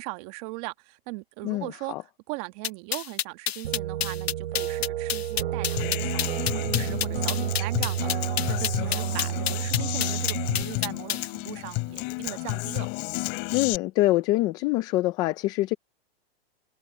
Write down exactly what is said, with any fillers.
少一个摄入量。那如果嗯，说好。过两天你又很想吃冰淇淋的话，那你就可以试着吃一些代糖的小零食或者小饼干这样的，那就其实把这个吃冰淇淋的这个频率在某种程度上也一定地降低了。嗯，对，我觉得你这么说的话，其实这